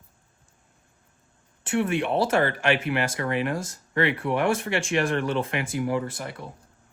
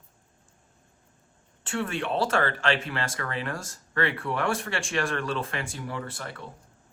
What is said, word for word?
Two of the alt art I P Mascarenas. Very cool. I always forget she has her little fancy motorcycle.